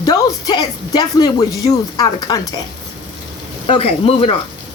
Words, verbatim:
Those texts definitely was used out of context. Okay, moving on.